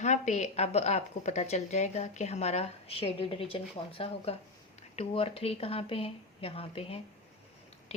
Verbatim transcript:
यहाँ पे अब आपको पता चल जाएगा कि हमारा शेडेड रीजन कौन सा होगा। टू और थ्री कहाँ पे हैं, यहाँ पे हैं।